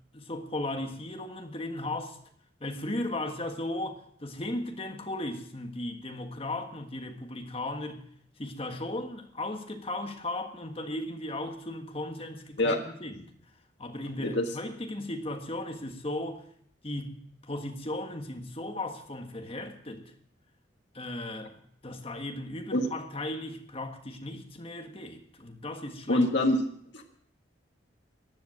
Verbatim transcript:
so Polarisierungen drin hast. Weil früher war es ja so, dass hinter den Kulissen die Demokraten und die Republikaner sich da schon ausgetauscht haben und dann irgendwie auch zu einem Konsens gekommen ja. sind. Aber in der ja, heutigen Situation ist es so, die Positionen sind sowas von verhärtet, äh, dass da eben überparteilich praktisch nichts mehr geht. Und das ist schlecht. Und dann,